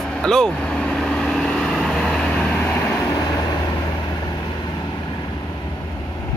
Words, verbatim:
Alo.